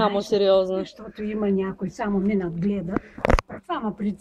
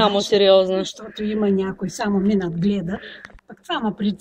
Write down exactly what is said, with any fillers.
Само сериозно. Защото има някой, само ми надгледа. Пък това ма